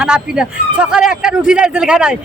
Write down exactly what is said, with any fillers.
খানা পিনা সকালে একটা রুটি নাই তেল খাই নাই